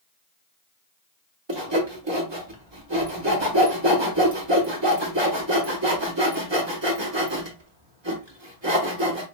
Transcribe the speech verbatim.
(no speech)